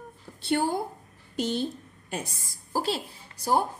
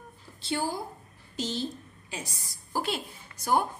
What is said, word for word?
Q P S. Okay, so